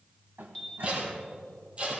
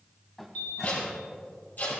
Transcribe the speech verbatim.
(no speech)